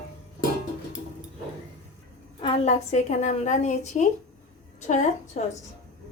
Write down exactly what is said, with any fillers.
আর লাগছে এখানে আমরা নিয়েছি সয়া সস।